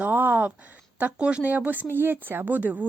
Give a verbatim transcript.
став. Так кожний або сміється, або дивується.